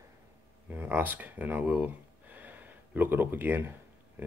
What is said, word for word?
uh, ask, and I will look it up again